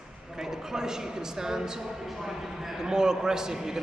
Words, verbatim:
Okay, the closer you can stand, the more aggressive you're going to